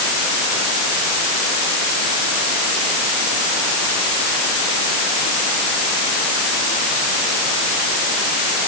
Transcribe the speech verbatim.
(no speech)